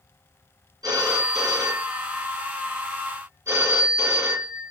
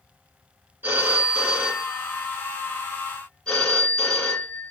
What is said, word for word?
(no speech)